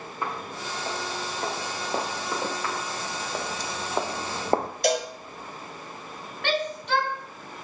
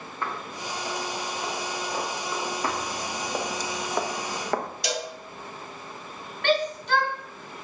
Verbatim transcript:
(no speech)